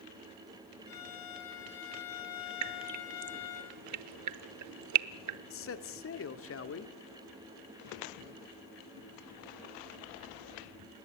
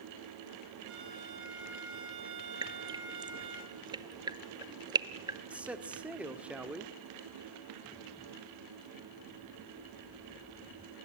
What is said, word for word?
Set sail, shall we?